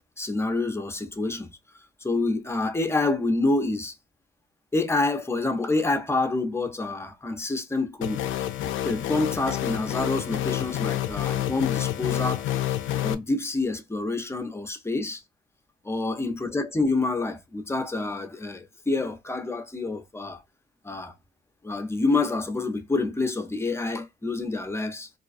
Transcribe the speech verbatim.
scenarios or situations. So we, uh, A I we know is A I, for example, A I-powered robots uh, and system could perform tasks in hazardous locations like uh, bomb disposal or deep sea exploration or space, or in protecting human life without uh, uh, fear of casualty of uh, uh, uh, the humans that are supposed to be put in place of the A I losing their lives